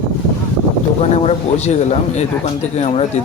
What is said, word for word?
দোকানে আমরা পৌঁছে গেলাম। এই দোকান থেকে আমরা